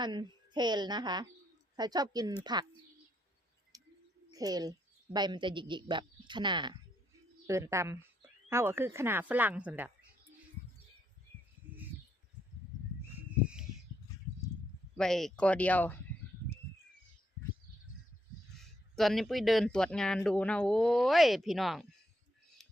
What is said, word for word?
เคลนะคะใครชอบกินผักเคลใบมันจะหยิกๆแบบขนาดเดินตำเท่ากับคือขนาดฝรั่งสันดับใบกอเดียวตอนนี้ปุ้ยเดินตรวจงานดูนะโอ้ยพี่น้อง